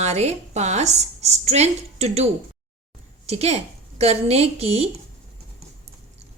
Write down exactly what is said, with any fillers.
हमारे पास strength to do, ठीक है, करने की